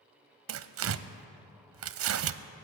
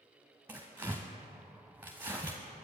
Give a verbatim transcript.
(no speech)